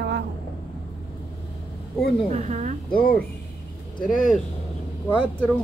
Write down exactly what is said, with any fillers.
Abajo. Uno, Ajá. dos, tres, cuatro.